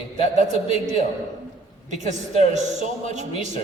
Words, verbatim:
That, that's a big deal because there is so much research